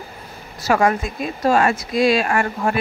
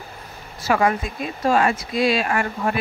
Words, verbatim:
সকাল থেকে। তো আজকে আর ঘরে